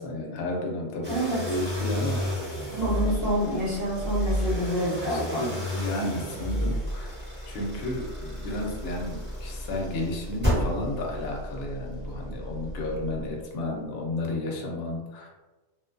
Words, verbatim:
Aynen, her dönem tabii Evet. değişiyor ama Ama bunu son yaşayan son nesil biliriz galiba. yani sanırım çünkü biraz yani kişisel gelişiminle falan da alakalı yani bu hani onu görmen, etmen, onları yaşaman.